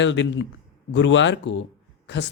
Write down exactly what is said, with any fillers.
दिन गुरुवार को